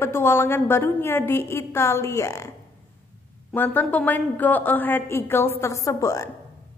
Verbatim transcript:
petualangan barunya di Italia. Mantan pemain Go Ahead Eagles tersebut